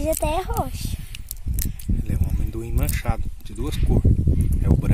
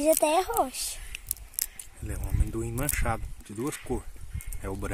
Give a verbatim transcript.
Ele até é roxo. Ele é um amendoim manchado, de duas cores. É o branco.